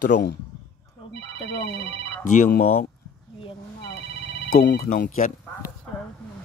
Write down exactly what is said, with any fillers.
ตรงยิงหมอกกุ้งขนมจัด